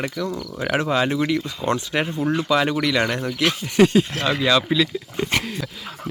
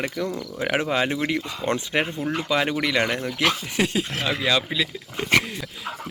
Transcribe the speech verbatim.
അടക്കം ഒരാൾ പാലുകുടി concentration full പാലുകുടിയിലാണ് നോക്കി ആ ഗ്യാപ്പിൽ